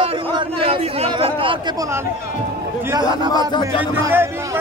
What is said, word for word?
सरकार के बुला ली।